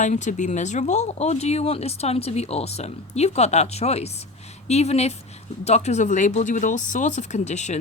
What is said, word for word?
time to be miserable, or do you want this time to be awesome? You've got that choice. Even if doctors have labeled you with all sorts of conditions,